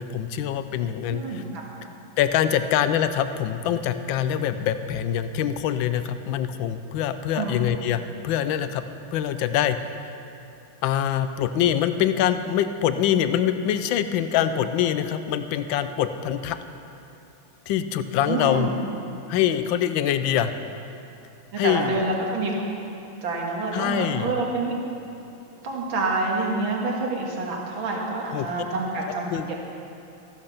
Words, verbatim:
ผมเชื่อว่าเป็นอย่างนั้นแต่การจัดการนั่นแหละครับผมต้องจัดการแล้วแบบแบบแผนอย่างเข้มข้นเลยนะครับมั่นคงเพื่อเพื่อยังไงดีอะเพื่อนั่นแหละครับเพื่อเราจะได้อ่าปลดหนี้มันเป็นการไม่ปลดหนี้เนี่ยมันไม่ไม่ใช่เป็นการปลดหนี้นะครับมันเป็นการปลดพันธะที่ฉุดรั้งเราให้เขาเรียกยังไงดีอะในให้แต่ละเดือนเราก็จะมีใจนะว่าต้องให้แบบเออเราเป็นหนี้ต้องจ่ายอะไรอย่างเงี้ยไม่ค่อยเป็นอิสระเท่าไหร่ก็อาจถูกจะต้องจำกัดจำคือ เก็บ